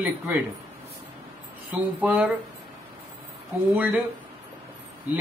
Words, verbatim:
liquid, super cooled